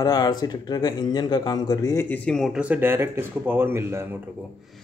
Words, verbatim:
हमारा RC tractor का engine का काम कर रही है, इसी मोटर से डायरेक्ट इसको पावर मिल रहा है मोटर को।